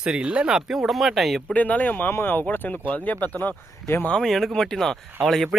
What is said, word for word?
சரி இல்லை நான் அப்பயும் விட மாட்டேன். எப்படி இருந்தாலும் என் மாமன் அவள் கூட சேர்ந்து குழந்தைய பெற்றனா என் மாமன் எனக்கு மட்டும்தான். அவளை எப்படி